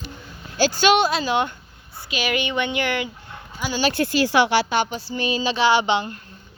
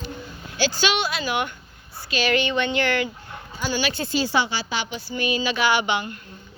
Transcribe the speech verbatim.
It's so, ano, scary when you're, ano, nagsisisa ka tapos may nag-aabang.